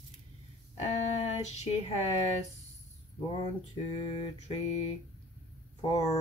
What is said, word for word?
Uh, she has one, two, three, four